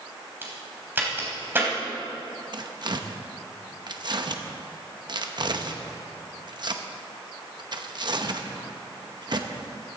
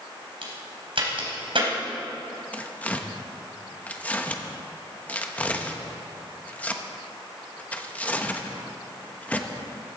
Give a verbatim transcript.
(no speech)